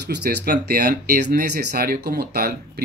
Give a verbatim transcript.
que ustedes plantean es necesario como tal.